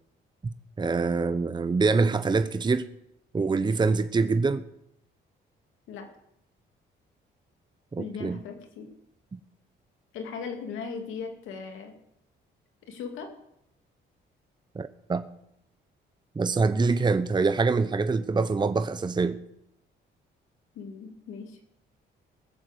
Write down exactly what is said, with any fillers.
آه، بيعمل حفلات كتير وليه فانز كتير جدا. لا، مش بيعمل اوكي. حاجات كتير. الحاجة اللي في دماغي ديت آه، شوكة. لا، بس هديلك هنت، هي حاجة من الحاجات اللي بتبقى في المطبخ أساسية. مم، ماشي.